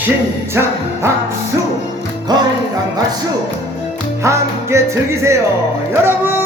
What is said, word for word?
힘찬 박수, 건강 박수 함께 즐기세요 여러분.